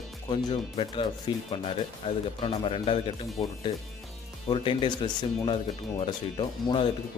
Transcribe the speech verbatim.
கொஞ்சம் பெட்டராக ஃபீல் பண்ணார். அதுக்கப்புறம் நம்ம ரெண்டாவது கட்டும் போட்டுட்டு ஒரு டென் டேஸ் கழிச்சு மூணாவது கட்டுக்கும் வர சொல்லிட்டோம். மூணாவது கட்டுக்கு